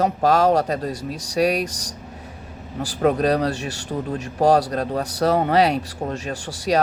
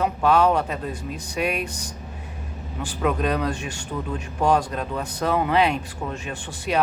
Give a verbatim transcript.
São Paulo até dois mil e seis, nos programas de estudo de pós-graduação, não é? Em psicologia social.